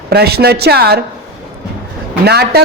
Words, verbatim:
प्रश्न चार, नाटक